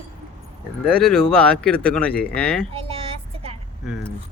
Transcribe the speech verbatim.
എന്താ ഒരു രൂപ ആക്കി എടുത്തേക്കണോ ചേ ഏ